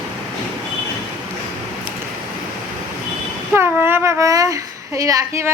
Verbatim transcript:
বাবা বাবা এই রাখি